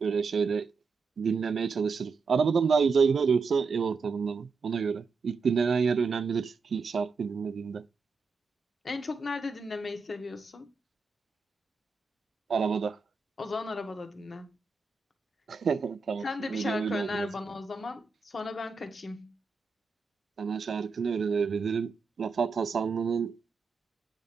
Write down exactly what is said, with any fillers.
Böyle şöyle dinlemeye çalışırım. Arabada mı daha güzel gider yoksa ev ortamında mı? Ona göre. İlk dinlenen yer önemlidir çünkü şarkı dinlediğinde. En çok nerede dinlemeyi seviyorsun? Arabada. O zaman arabada dinle. Tamam. Sen de bir Öyle şarkı öyle öner olmaz. bana o zaman. Sonra ben kaçayım. Sana şarkını öğrenebilirim. Rafat Hasanlı'nın